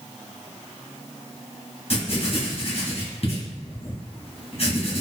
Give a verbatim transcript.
(no speech)